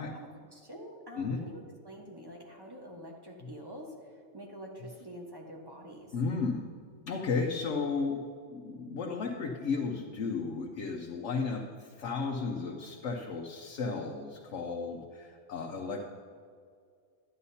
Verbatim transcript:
I have a question. Um, Can you explain to me, like, how do electric eels make electricity inside their bodies? Mm. Okay, so what electric eels do is line up thousands of special cells called uh,